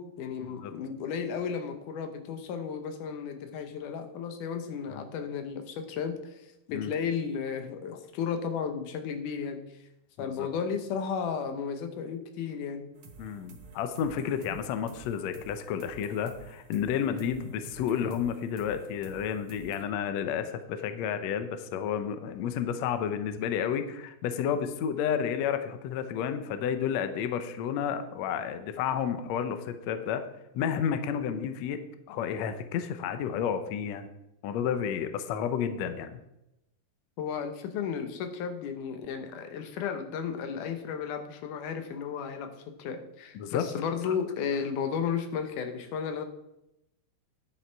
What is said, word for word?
يعني م- قليل قوي لما الكرة بتوصل ومثلا الدفاع يشيلها، لا خلاص، هي وانس ان عدى من الاوفسايد ترند مم. بتلاقي الخطورة طبعا بشكل كبير يعني. فالموضوع بالظبط. ليه الصراحة مميزات وعيوب كتير يعني. مم. اصلا فكره يعني مثلا ماتش زي الكلاسيكو الاخير ده، ان ريال مدريد بالسوق اللي هم فيه دلوقتي، ريال مدريد يعني انا للاسف بشجع الريال، بس هو الموسم ده صعب بالنسبه لي قوي. بس اللي هو بالسوق ده الريال يعرف يحط ثلاث اجوان، فده يدل قد ايه برشلونه ودفاعهم حوار الاوفسيت تراب ده مهما كانوا جامدين فيه هو إيه، هتتكشف عادي وهيقعوا فيه يعني. الموضوع ده بي- بستغربه جدا يعني. هو الفكرة إن الأوفسايد تراب يعني يعني الفرقة اللي قدام، أي فرقة بيلعب برشلونة عارف إن هو هيلعب أوفسايد تراب. بس بالظبط. برضو آه، الموضوع ملوش ملك يعني، مش معنى إن